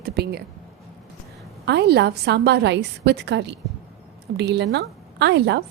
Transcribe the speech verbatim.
எடுத்துப்பீங்க. I love sambar rice with கறி. அப்படி இல்லைன்னா ஐ லவ்